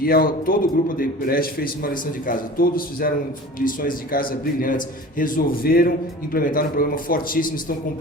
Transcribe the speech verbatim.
E ao, todo o grupo da Iprest fez uma lição de casa. Todos fizeram lições de casa brilhantes, resolveram implementar um programa fortíssimo, estão